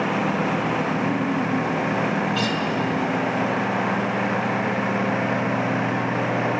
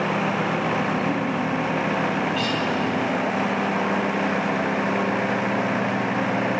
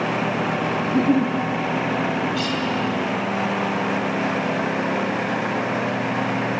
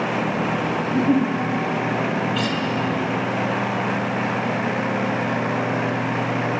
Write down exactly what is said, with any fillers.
(no speech)